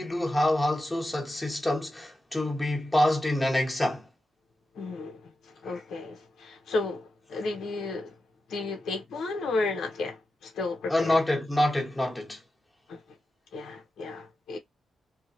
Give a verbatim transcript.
do have also such systems to be passed in an exam. Mhm. Okay. So, did you do you take one or not yet? Still Uh, preparing? not it, not it, not it. Mhm. Yeah, yeah.